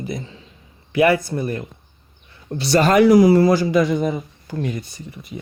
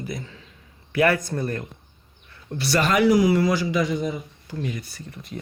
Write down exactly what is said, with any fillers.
п'ять сміливо. В загальному ми можемо навіть зараз поміряти, скільки тут є.